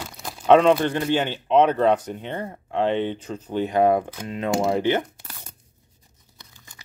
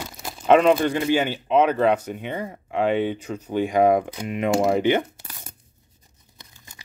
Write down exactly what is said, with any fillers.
I don't know if there's going to be any autographs in here. I truthfully have no idea.